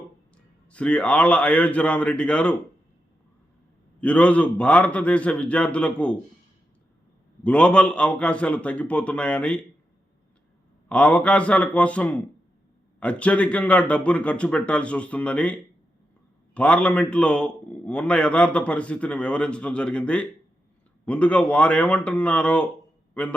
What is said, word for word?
శ్రీ ఆళ్ల అయోధ్యరామిరెడ్డి గారు ఈరోజు భారతదేశ విద్యార్థులకు గ్లోబల్ అవకాశాలు తగ్గిపోతున్నాయని, ఆ అవకాశాల కోసం అత్యధికంగా డబ్బును ఖర్చు పెట్టాల్సి వస్తుందని పార్లమెంట్లో ఉన్న యథార్థ పరిస్థితిని వివరించడం జరిగింది. ముందుగా వారు ఏమంటున్నారో